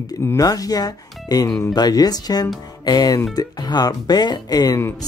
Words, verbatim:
nausea and digestion and heartburn and